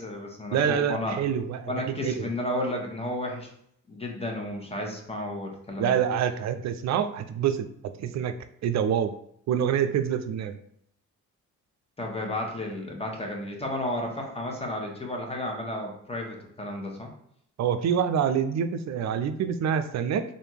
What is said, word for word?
بس من لا لا اخوك، لا وانا حلو بقى، وانا جامد اتكسف ان حلو. انا اقول لك ان هو وحش جدا ومش عايز اسمعه والكلام لا ده. لا هت- هتسمعه هتتبسط، هتحس انك ايه ده واو، والاغنيه تثبت في دماغك. طب ابعت لي ال- ابعت لي اغاني دي طبعا، هو رافعها مثلا على اليوتيوب ولا حاجه، اعملها برايفت والكلام ده صح؟ هو في واحده على اليوتيوب على اليوتيوب اسمها استناك.